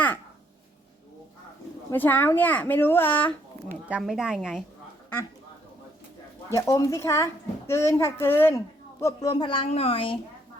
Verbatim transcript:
เมื่อเช้าเนี่ยไม่รู้เหรอจำไม่ได้ไงอ่ะอย่าอมสิคะกลืนค่ะกลืนรวบรวมพลังหน่อย